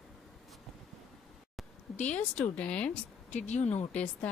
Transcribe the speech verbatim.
Dear students, did you notice that